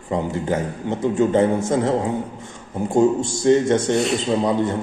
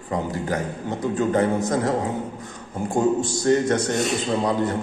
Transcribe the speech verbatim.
from the मतलब जो dimension है हम हमको उससे जैसे उसमें मान लीजिए